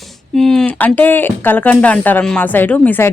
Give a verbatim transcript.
అంటే కలకండ అంటారు మా సైడు, మీ సైడ్